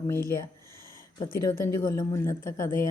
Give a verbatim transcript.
ഓർമ്മയില്ല. പത്തിരുപത്തഞ്ച് കൊല്ലം മുന്നത്തെ കഥയാണ്.